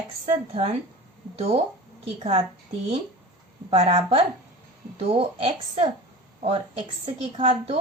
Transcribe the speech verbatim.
x धन दो की घात तीन बराबर दो एक्स और x की घात दो